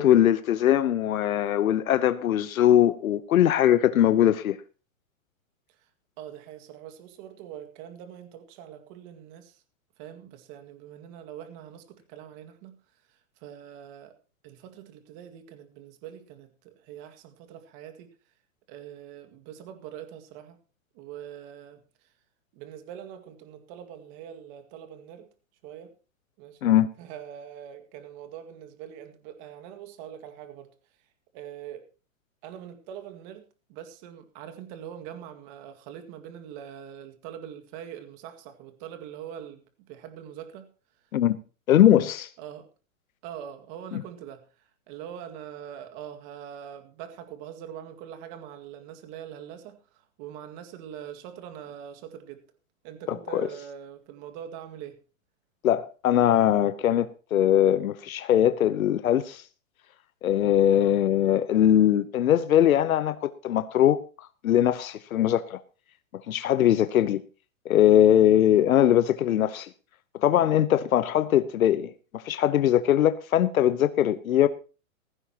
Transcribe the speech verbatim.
والالتزام و والأدب والذوق وكل حاجة كانت موجودة فيها. اه دي حقيقة الصراحة. بس بص برضه هو الكلام ده ما ينطبقش على كل الناس، فاهم؟ بس يعني بما اننا لو احنا هنسقط الكلام علينا احنا، فالفترة الابتدائي دي كانت بالنسبة لي كانت هي أحسن فترة في حياتي، آه، بسبب براءتها الصراحة. وبالنسبة لي أنا كنت من الطلبة اللي هي الطلبة النيرد شوية، ماشي. إمم. كان الموضوع بالنسبة لي انت ب- يعني أنا بص هقولك على حاجة برضه، آه، انا من الطلبه النيرد، بس عارف انت اللي هو مجمع م- خليط ما بين ال- الطالب الفايق المصحصح والطالب اللي هو اللي بيحب المذاكره. إمم. الموس. اه اه اه هو انا كنت ده، اللي هو انا اه ه- بضحك وبهزر وبعمل كل حاجه مع الناس اللي هي الهلاسه، ومع الناس الشاطره انا شاطر جدا. انت طب كنت كويس. آه، في الموضوع ده عامل ايه؟ لأ، أنا كانت ما فيش حياة الهلس. اه آآ ال بالنسبة لي أنا، أنا كنت متروك لنفسي في المذاكرة، ما كانش في حد بيذاكر لي. آآ أنا اللي باذاكر لنفسي. وطبعًا أنت في مرحلة الابتدائي ما فيش حد بيذاكر لك، فأنت بتذاكر يا